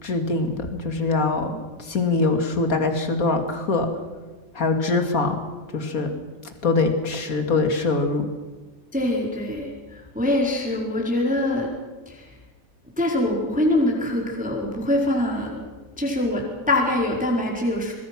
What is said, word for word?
制定的，就是要心里有数，大概吃多少克，还有脂肪，就是都得吃，都得摄入。对对，我也是，我觉得，但是我不会那么的苛刻，我不会放到，就是我大概有蛋白质有